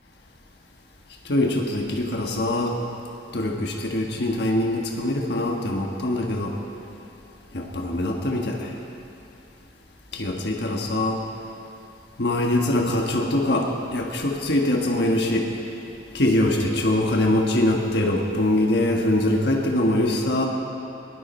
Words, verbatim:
一人ちょっとできるからさ、努力してるうちにタイミングつかめるかなって思ったんだけど、やっぱダメだったみたい。気がついたらさ、周りのやつら課長とか役職ついたやつもいるし、起業して超金持ちになって六本木でふんぞり返ってるのもいるしさ。